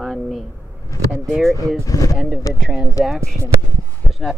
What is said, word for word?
on me. And there is the end of the transaction. There's nothing